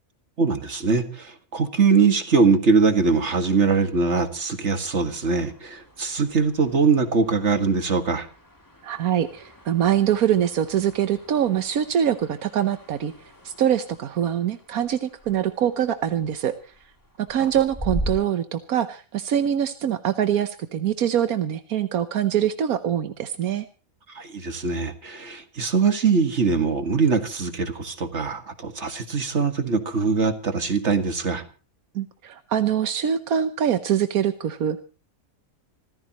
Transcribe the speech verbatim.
そうなんですね。呼吸に意識を向けるだけでも始められるなら続けやすそうですね。続けるとどんな効果があるんでしょうか？はい。まあマインドフルネスを続けると、まあ、集中力が高まったり、ストレスとか不安をね、感じにくくなる効果があるんです。まあ、感情のコントロールとか、まあ、睡眠の質も上がりやすくて、日常でもね、変化を感じる人が多いんですね。はい、いいですね。忙しい日でも無理なく続けるコツとか、あと挫折しそうな時の工夫があったら知りたいんですが。うん、あの、習慣化や続ける工夫、